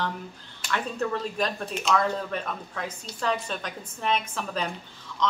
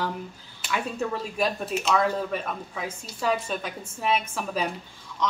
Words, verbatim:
Um, I think they're really good, but they are a little bit on the pricey side. So if I can snag some of them